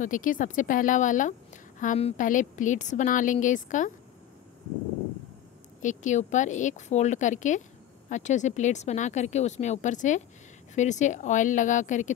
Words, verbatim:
तो देखिए सबसे पहला वाला हम पहले प्लीट्स बना लेंगे। इसका एक के ऊपर एक फोल्ड करके अच्छे से प्लेट्स बना करके उसमें ऊपर से फिर से ऑयल लगा करके